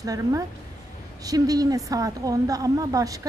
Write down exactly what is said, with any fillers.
Şimdi yine saat onda ama başka